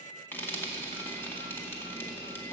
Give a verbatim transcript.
(no speech)